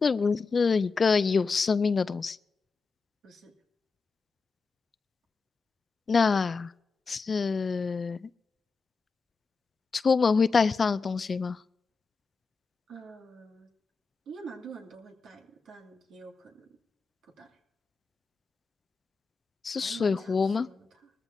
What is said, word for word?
是不是一个有生命的东西？不是。那是出门会带上的东西吗？呃，应该蛮多人都会带的，但也有可能不带。是水壶吗？